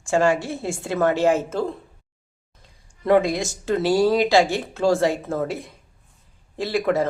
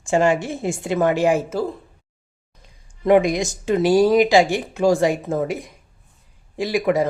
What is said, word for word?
ಚೆನ್ನಾಗಿ ಇಸ್ತ್ರಿ ಮಾಡಿ ಆಯಿತು. ನೋಡಿ ಎಷ್ಟು ನೀಟಾಗಿ ಕ್ಲೋಸ್ ಆಯಿತು ನೋಡಿ. ಇಲ್ಲಿ ಕೂಡ